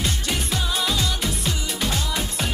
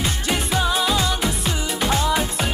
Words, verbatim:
(no speech)